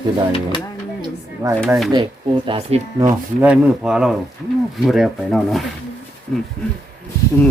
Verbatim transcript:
คือได้ไล่ไล่เด็กปูตาทิพย์เนาะไล่มือพอเราบ่ได้เอาไปเนาะเนาะ